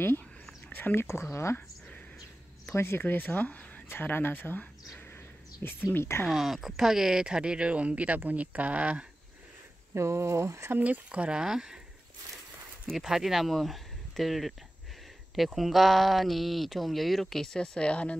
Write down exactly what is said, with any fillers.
삼립구가 번식을 해서 자라나서 있습니다. 어, 급하게 자리를 옮기다 보니까 요 삼립구가랑 여기 바디나무들의 공간이 좀 여유롭게 있었어야 하는